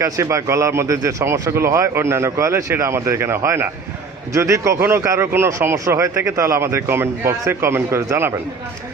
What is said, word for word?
কাছে বা গলার মধ্যে যে সমস্যাগুলো হয় অন্যান্য কয়েলে সেটা আমাদের এখানে হয় না। যদি কখনও কারো কোনো সমস্যা হয়ে থাকে তাহলে আমাদের কমেন্ট বক্সে কমেন্ট করে জানাবেন।